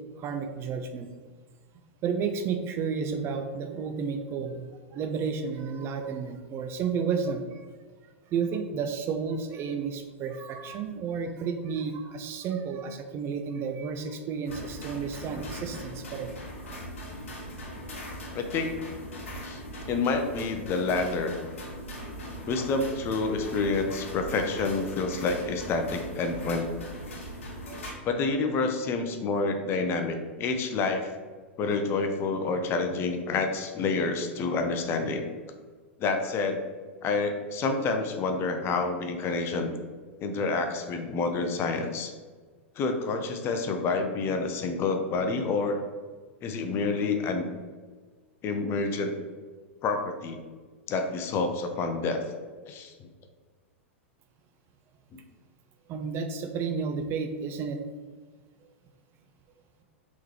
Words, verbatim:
karmic judgment. But it makes me curious about the ultimate goal, liberation and enlightenment, or simply wisdom. Do you think the soul's aim is perfection, or could it be as simple as accumulating diverse experiences to understand existence better? I think it might be the latter. Wisdom through experience, perfection feels like a static endpoint. But the universe seems more dynamic. Each life, whether joyful or challenging, adds layers to understanding. That said, I sometimes wonder how reincarnation interacts with modern science. Could consciousness survive beyond a single body, or is it merely an emergent property that dissolves upon death? Um, that's the perennial debate, isn't it?